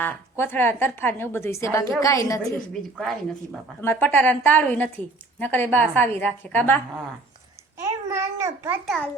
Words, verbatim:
કોથળા તરફા ને એવું બધું છે, બાકી કાંઈ નથી, બીજું કાંઈ નથી બાપા. અમારે પટારા ને તાળું નથી, નકરે બા સાવી રાખે કા બા.